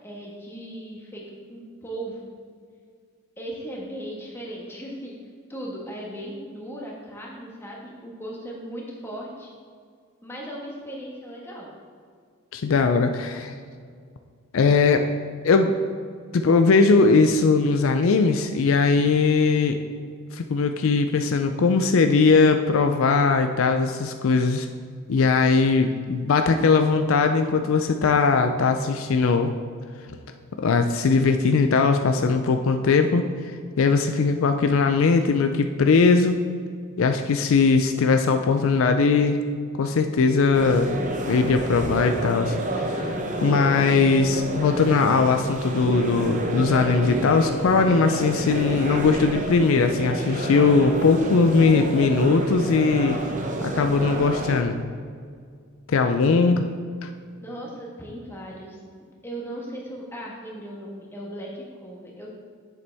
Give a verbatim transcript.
é, de feito com polvo. Esse é bem diferente, assim, tudo. É bem dura a carne, sabe? O gosto é muito forte, mas é uma experiência legal. Que da hora. É, eu, tipo, eu vejo isso nos animes e aí fico meio que pensando como seria provar e tal, essas coisas. E aí bate aquela vontade enquanto você tá, tá assistindo, ah, se divertindo e tal, passando um pouco o tempo. E aí você fica com aquilo na mente, meio que preso. E acho que se, se tivesse a oportunidade, com certeza eu iria provar e tal. Mas, voltando ao assunto do, do- dos animes e tal, qual anime assim você não gostou de primeira, assim, assistiu poucos mi- minutos e acabou não gostando? Tem algum? Nossa, tem vários. Eu não sei se eu. Ah, lembrei o nome. É o Black Clover. Eu